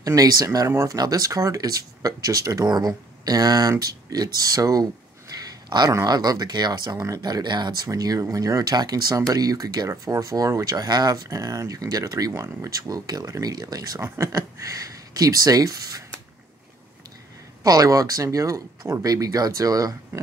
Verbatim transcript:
a Nascent Metamorph. Now this card is just adorable, and it's so, I don't know, I love the chaos element that it adds. When, you, when you're attacking somebody, you could get a four four, which I have, and you can get a three one, which will kill it immediately. So keep safe. Poliwag Symbiote, poor baby Godzilla.